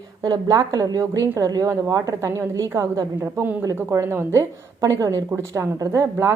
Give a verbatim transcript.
அதில் black கலர்லையோ green கலர்லையோ அந்த water தண்ணி வந்து லீக் ஆகுது அப்படின்றப்போ உங்களுக்கு குழந்தை வந்து பனிக்கூழ நீர் குடிச்சிட்டாங்கன்றத பிளாக்